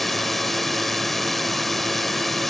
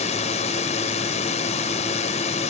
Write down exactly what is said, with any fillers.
(no speech)